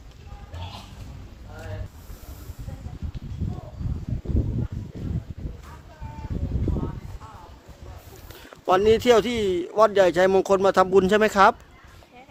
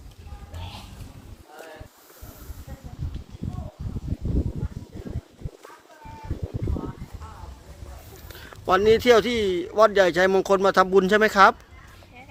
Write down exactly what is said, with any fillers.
วันนี้เที่ยวที่วัดใหญ่ชัยมงคลมาทำบุญใช่ไหมครับ